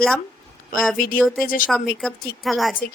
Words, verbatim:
দেখলাম ভিডিওতে যে সব মেকআপ ঠিকঠাক আছে